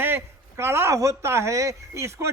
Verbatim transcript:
काला होता है, इसको